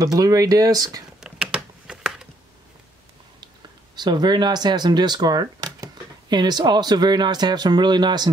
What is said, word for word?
the Blu-ray disc. So very nice to have some disc art. And it's also very nice to have some really nice